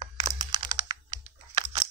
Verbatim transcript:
(no speech)